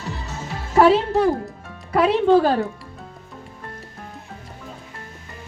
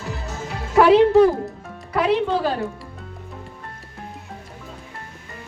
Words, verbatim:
కరీంబు కరీంబు గారు